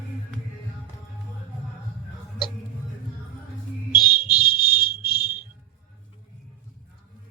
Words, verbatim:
(no speech)